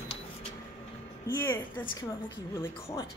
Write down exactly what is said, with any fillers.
Yeah, that's come up looking really quite